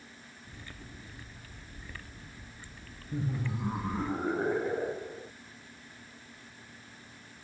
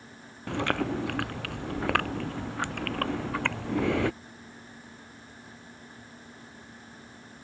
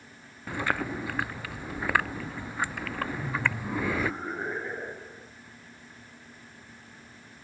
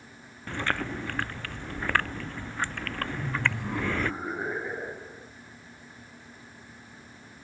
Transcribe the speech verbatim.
(no speech)